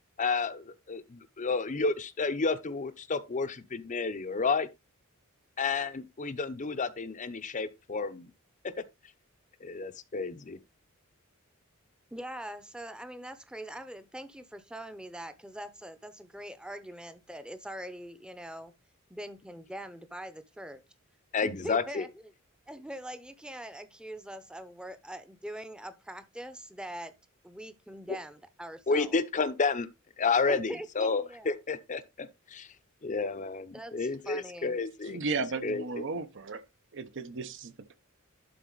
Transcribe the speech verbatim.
uh, you, you have to stop worshiping Mary, all right? And we don't do that in any shape, form. That's crazy. Yeah, so I mean that's crazy. I would thank you for showing me that, because that's a that's a great argument that it's already, you know, been condemned by the church. Exactly. Like, you can't accuse us of wor- uh, doing a practice that we condemned ourselves. We did condemn already, so yeah, yeah, man, that's it's, funny. It's crazy. Yeah, it's but crazy. Moreover, it, it this is the